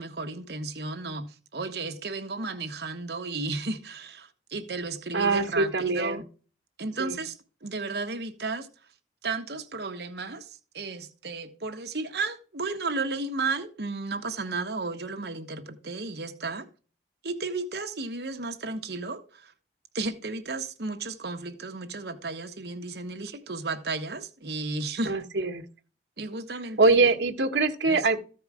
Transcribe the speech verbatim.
mejor intención o, oye, es que vengo manejando y y te lo escribí de Ah, sí, rápido. también. Sí. Entonces, de verdad evitas tantos problemas, este, por decir: "Ah, bueno, lo leí mal, mm, no pasa nada, o yo lo malinterpreté y ya está". Y te evitas y vives más tranquilo, te te evitas muchos conflictos, muchas batallas, y bien dicen: "Elige tus batallas", y Así es. y justamente Oye, ¿y tú crees que hay eso.